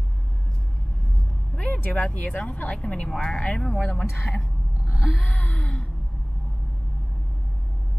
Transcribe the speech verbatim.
What are we gonna do about these? I don't know if I like them anymore. I had them more than one time.